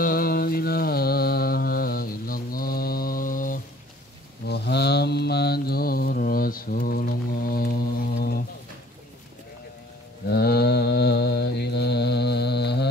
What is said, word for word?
ilaha illallah Muhammadur Rasulullah. La ilaha